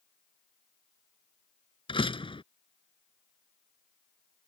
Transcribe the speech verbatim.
(no speech)